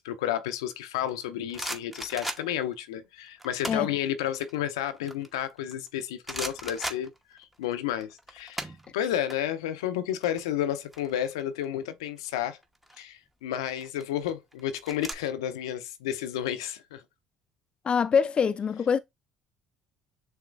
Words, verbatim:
procurar pessoas que falam sobre isso em redes sociais, que também é útil, né? Mas você é. ter alguém ali pra você conversar, perguntar coisas específicas, nossa, deve ser bom demais. Pois é, né? Foi um pouquinho esclarecedor a nossa conversa, eu ainda tenho muito a pensar, mas eu vou, vou te comunicando das minhas decisões. Ah, perfeito. Uma coisa